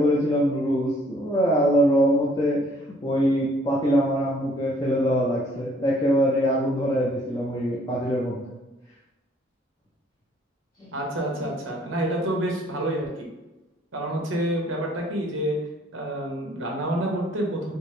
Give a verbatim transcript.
বলেছিলাম নুডলস, আল্লাহর রহমতে ওই পাতিল আমার আম্মুকে ফেলে দেওয়া লাগছে, একেবারে আগুন ধরায় দিয়েছিলাম ওই পাতিলের মধ্যে। আচ্ছা আচ্ছা আচ্ছা, না এটা তো বেশ ভালোই আর কি। কারণ হচ্ছে ব্যাপারটা কি যে রান্না বান্না করতে প্রথম